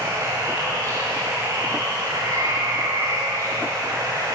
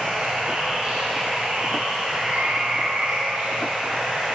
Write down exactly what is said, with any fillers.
(no speech)